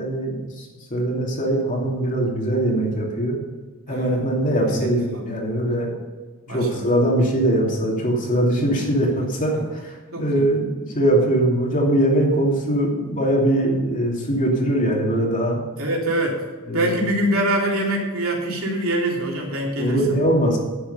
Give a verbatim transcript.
Yani söyleme sahip hanım biraz güzel yemek yapıyor. Hemen hemen ne yapsa yiyorum. Yani öyle çok Maşallah. sıradan bir şey de yapsa, çok sıra dışı bir şey de yapsa e, Çok iyi. şey yapıyorum. Hocam bu yemek konusu baya bir e, su götürür yani böyle daha Evet evet. e, Belki bir gün beraber yemek ya pişirir yeriz hocam denk olur, niye gelirsin. olmasın?